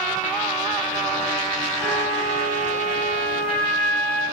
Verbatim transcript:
(no speech)